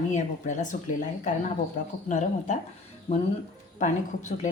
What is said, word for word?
पाणी या भोपळ्याला सुटलेलं आहे, कारण हा भोपळा खूप नरम होता म्हणून पाणी खूप सुटलेलं